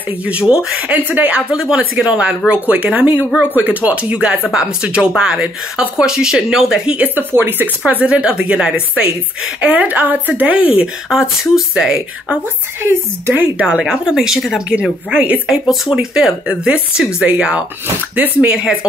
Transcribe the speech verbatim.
usual, and today I really wanted to get online real quick, and I mean real quick, and talk to you guys about Mister Joe Biden. Of course, you should know that he is the forty-sixth president of the United States, and uh, today, uh, Tuesday, uh, what's today's date, darling? I want to make sure that I'm getting it right. It's April twenty-fifth, this Tuesday, y'all. This man has